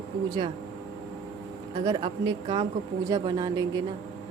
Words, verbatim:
पूजा, अगर अपने काम को पूजा बना लेंगे ना